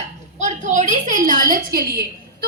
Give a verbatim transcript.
और थोड़ी से लालच के लिए